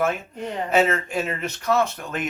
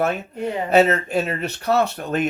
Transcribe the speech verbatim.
Like, yeah. And they're, and they're just constantly